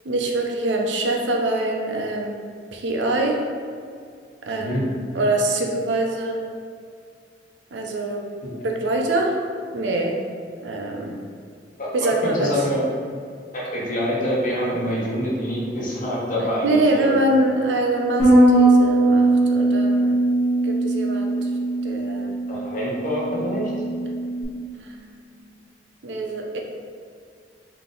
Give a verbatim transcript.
nicht wirklich ein Chef, aber ein ähm, P I ähm, oder Supervisor, also Begleiter? Nee, ähm, wie sagt man das? Sozusagen ein Begleiter, wir haben immer Unity gesagt, aber Nee, nee, eigentlich. wenn man eine Masterthese macht und dann gibt es jemand, der, Ein Mentor vielleicht? nee, so,